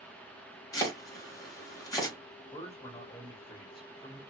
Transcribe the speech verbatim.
Words were not only phrased from the